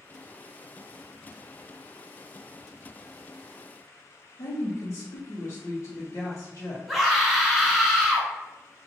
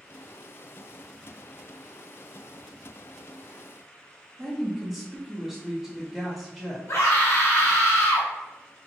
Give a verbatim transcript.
Hanging conspicuously to the gas jet.